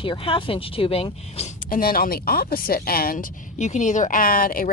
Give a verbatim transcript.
your half inch tubing, and then on the opposite end you can either add a